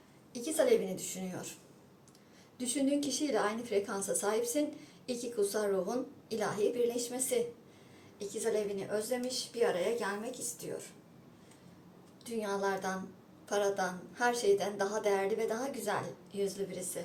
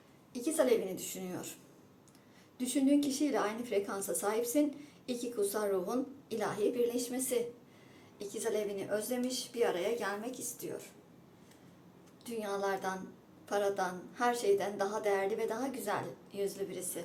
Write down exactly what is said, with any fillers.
İkizler evini düşünüyor. Düşündüğün kişiyle aynı frekansa sahipsin. İki kutsal ruhun ilahi birleşmesi. İkizler evini özlemiş, bir araya gelmek istiyor. Dünyalardan, paradan, her şeyden daha değerli ve daha güzel yüzlü birisi.